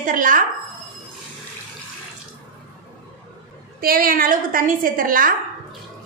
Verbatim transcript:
சேர்த்துடலாம். தேவையான அளவுக்கு தண்ணி சேர்த்துடலாம்.